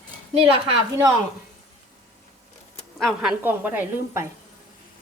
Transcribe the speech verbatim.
นี่ราคาพี่น้องเอาหันกล่องบ่ได้ลืมไป